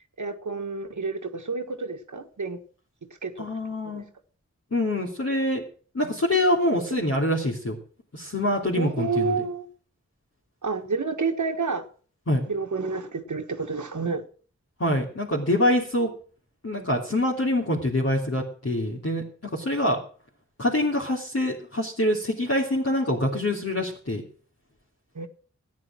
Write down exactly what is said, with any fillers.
エアコン入れるとかそういうことですか？電気つけとくとかですか？うん、それ、なんかそれはもうすでにあるらしいですよ。スマートリモコンっていうので。あ、自分の携帯がはい。リモコンになってってるってことですかね。はい。なんかデバイスを、なんかスマートリモコンっていうデバイスがあって、で、なんかそれが家電が発生、発してる赤外線かなんかを学習するらしくて、え